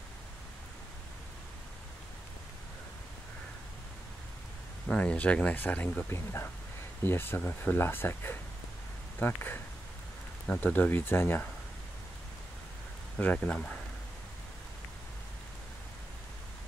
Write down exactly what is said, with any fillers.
No i żegnaj Sarengo piękna. Jest sobie w lasek. Tak? No to do widzenia. Żegnam.